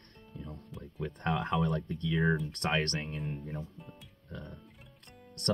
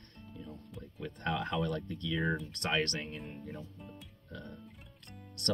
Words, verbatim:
you know, like with how, how I like the gear and sizing and, you know, uh, stuff